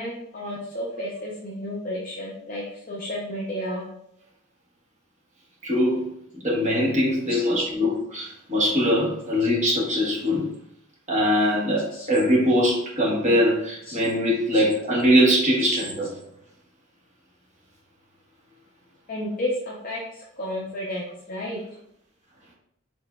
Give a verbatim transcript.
also faces new pressure like social media. True, the main things they must look muscular, rich, successful, and every post compare men with like unrealistic standard. And this affects confidence, right?